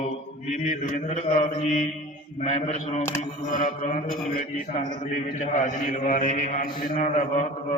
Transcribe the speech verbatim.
ਬੀਬੀ Davinder Kaur ji member Shiromani Gurdwara ਪ੍ਰਬੰਧਕ committee ਸੰਗਤ ਦੇ ਵਿੱਚ ਹਾਜ਼ਰੀ ਲਵਾ ਰਹੇ ਹਨ। ਇਹਨਾਂ ਦਾ ਬਹੁਤ ਬਹੁਤ